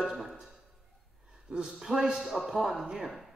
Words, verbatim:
judgment that was placed upon him.